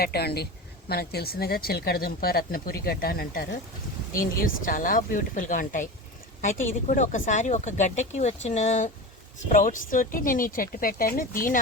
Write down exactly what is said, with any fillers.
గడ్డ అండి, మనకు తెలిసింది కదా చిలకడ దుంప, రత్నపురి గడ్డ అని అంటారు. దీని లీవ్స్ చాలా బ్యూటిఫుల్గా ఉంటాయి. అయితే ఇది కూడా ఒకసారి ఒక గడ్డకి వచ్చిన స్ప్రౌట్స్ తోటి నేను ఈ చెట్టు పెట్టాను. దీని